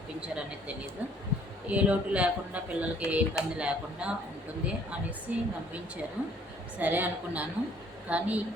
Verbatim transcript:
పంపించారనేది తెలియదు. ఏ లోటు లేకుండా పిల్లలకి ఏ ఇబ్బంది లేకుండా ఉంటుంది అనేసి పంపించారు. సరే అనుకున్నాను. కానీ